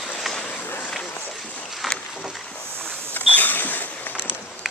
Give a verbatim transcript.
(no speech)